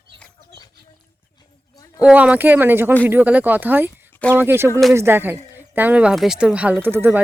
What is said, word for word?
ও আমাকে মানে যখন ভিডিও কলে কথা হয় ও আমাকে এইসবগুলো বেশ দেখায়, তাই আমি বেশ তোর ভালো তো তোদের